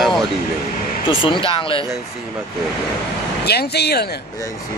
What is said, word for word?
พอดีเลยจุดศูนย์กลางเลยแย่งซีมาเกิดเลยแย่งซีเลยเนี่ยแย่งซี